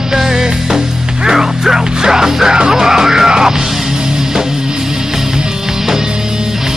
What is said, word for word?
You do just as well, yeah.